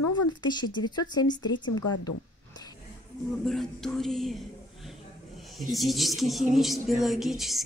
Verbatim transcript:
Основан в тысяча девятьсот семьдесят третьем году. В лаборатории физический, химический, биологический.